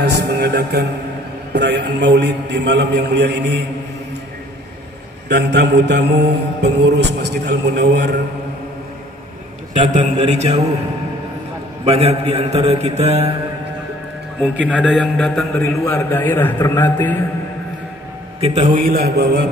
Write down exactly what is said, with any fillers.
mengadakan perayaan Maulid di malam yang mulia ini, dan tamu-tamu pengurus Masjid Al-Munawwar datang dari jauh. Banyak di antara kita mungkin ada yang datang dari luar daerah Ternate. Ketahuilah bahwa